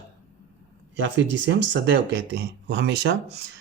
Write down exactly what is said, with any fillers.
या फिर जिसे हम सदैव कहते हैं, वो हमेशा